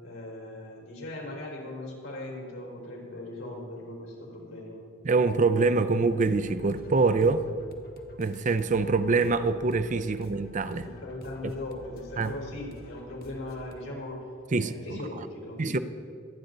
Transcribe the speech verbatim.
Eh, dice, "Eh, magari con lo spavento potrebbe risolverlo questo problema." È un problema comunque dici corporeo? Nel senso un problema oppure fisico-mentale? Fondamentalmente dopo, se sei solo Eh, sì, è un problema, diciamo, eh, fisico ormai. Fisio- fisiologico.